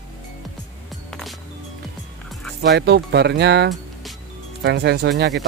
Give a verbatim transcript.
Setelah itu barnya stand sensornya kita